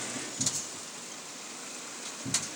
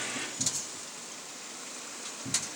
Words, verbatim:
(no speech)